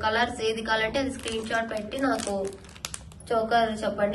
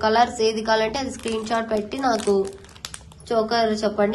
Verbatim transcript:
Colours ఏది కావాలంటే అది స్క్రీన్ షాట్ పెట్టి నాకు చోకర్ చెప్పండి.